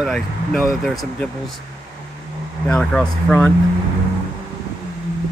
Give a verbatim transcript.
But I know that there's some dimples down across the front.